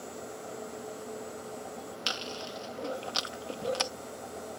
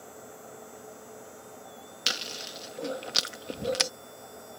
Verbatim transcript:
(no speech)